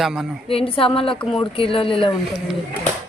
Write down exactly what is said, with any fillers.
రెండు సామాన్లు ఒక మూడు కిలోలు ఇలా ఉంటుందండి.